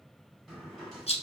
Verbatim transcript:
(no speech)